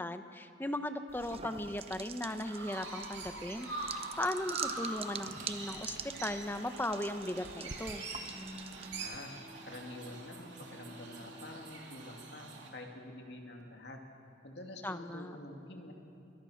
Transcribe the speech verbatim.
may mga doktor o pamilya pa rin na nahihirapang tanggapin. Paano natutulungan ng team ng ospital na mapawi ang bigat na ito? Ah, karaniwan lang ang pakiramdam na parang may kulang pa kahit ibinigay ng lahat. Madalas Tama. natutulog yung team